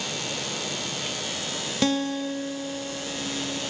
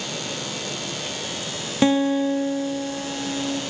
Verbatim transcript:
(no speech)